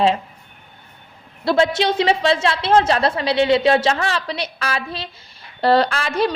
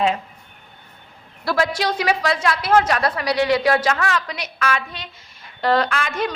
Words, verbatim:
है, तो बच्चे उसी में फंस जाते हैं और ज़्यादा समय ले लेते हैं। और जहाँ आपने आधे आधे